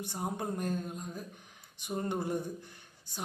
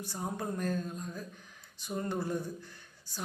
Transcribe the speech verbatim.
சாம்பல் மேகங்களாக சூழ்ந்து உள்ளது.